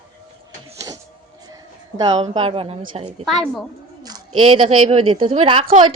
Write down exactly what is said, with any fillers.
দাও, আমি পারবো না, আমি ছাড়িয়ে দিই। পারবো। এই দেখো এইভাবে দিতে, তুমি রাখো।